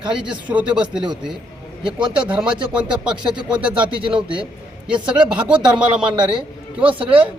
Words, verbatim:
खाली जे श्रोते बसलेले होते हे कोणत्या धर्माचे, कोणत्या पक्षाचे, कोणत्या जातीचे नव्हते. हे सगळे भागवत धर्माला मानणारे किंवा सगळे